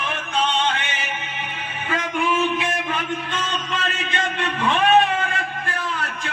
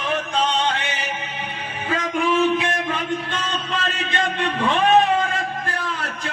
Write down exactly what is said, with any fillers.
होता है प्रभु के भक्तों पर जब घोर